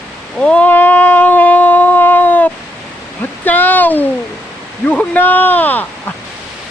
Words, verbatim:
โอ้พระเจ้าอยู่ข้างหน้า